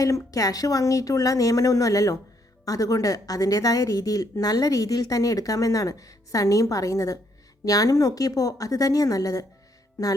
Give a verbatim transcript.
ായാലും cash വാങ്ങിയിട്ടുള്ള നിയമനമൊന്നും അല്ലല്ലോ, അതുകൊണ്ട് അതിൻ്റെതായ രീതിയിൽ നല്ല രീതിയിൽ തന്നെ എടുക്കാമെന്നാണ് സണ്ണിയും പറയുന്നത്. ഞാനും നോക്കിയപ്പോൾ അത് തന്നെയാണ് നല്ലത്.